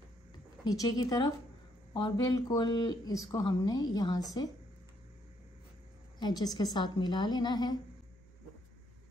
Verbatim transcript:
नीचे की तरफ और बिल्कुल इसको हमने यहाँ से एजेस के साथ मिला लेना है।